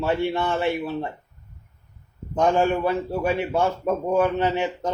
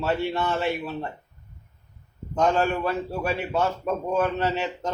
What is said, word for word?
మలినాలై ఉన్నాయి. తలలు వంచుకొని బాష్పపూర్ణ నేత్ర